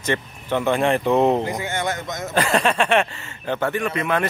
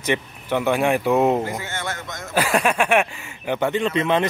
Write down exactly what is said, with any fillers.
Chip contohnya itu. Berarti lebih manis